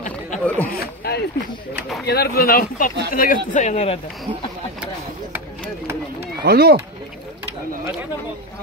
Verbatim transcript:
येणार तुझं नाव पप्पाचं घेऊन तुझं येणार आता.